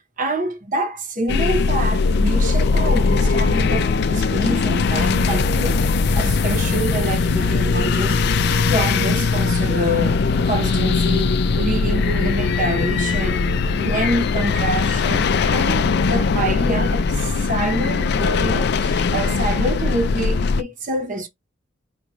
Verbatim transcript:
And that single fact reshaped my understanding of experience and time completely, especially when I began reading Progress Possible, Constancy, reading Limited Direction, and Compassion, and the idea of simultaneity, uh, simultaneity itself is